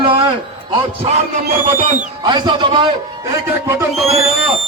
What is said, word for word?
और चार number button ऐसा दबाए, एक एक बटन दबेगा